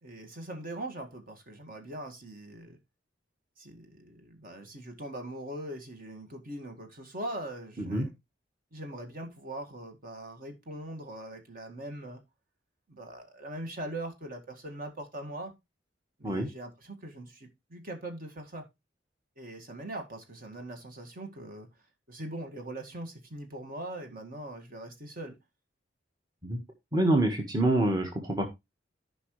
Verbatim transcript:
Et ça, ça me dérange un peu parce que j'aimerais bien si si, bah, si je tombe amoureux et si j'ai une copine ou quoi que ce soit, heu, Mmh mh. j'ai j'aimerais bien pouvoir, heu, bah, répondre avec la même, bah, la même chaleur que la personne m'apporte à moi, mais Oui. j'ai l'impression que je ne suis plus capable de faire ça et ça m'énerve parce que ça me donne la sensation que que c'est bon, les relations, c'est fini pour moi et maintenant, heu, je vais rester seul. Mmh mh. Ouais, non, mais effectivement, heu, je comprends pas